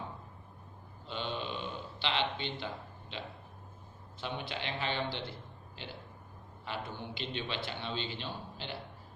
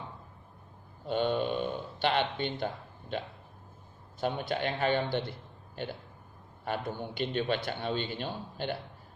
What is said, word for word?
uh, taat perintah, tak. Sama cak yang haram tadi, ya tak. Atau mungkin dia baca ngawi kenyo, ya tak.